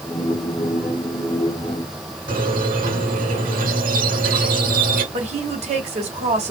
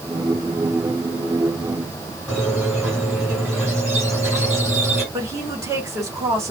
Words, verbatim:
But he who takes his cross